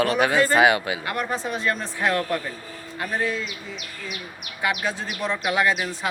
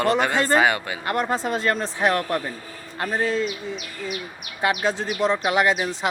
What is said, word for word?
ফলও খাবেন ছায়াও পাবেন আবার পাশাপাশি আপনি ছায়াও পাবেন। আপনার এই কাঠ গাছ যদি বড় একটা লাগাই দেন